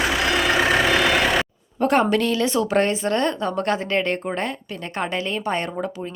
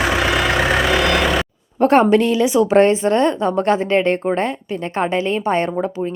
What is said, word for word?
അപ്പോൾ കമ്പനിയിലെ സൂപ്പർവൈസർ നമുക്ക് അതിൻ്റെ ഇടയിൽ കൂടെ പിന്നെ കടലയും പയറും കൂടെ പുഴുങ്ങി